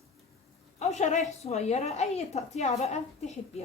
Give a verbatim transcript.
او شرايح صغيرة، اي تقطيعة بقى تحبيها.